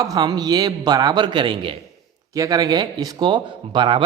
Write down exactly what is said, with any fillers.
अब हम ये बराबर करेंगे, क्या करेंगे, इसको बराबर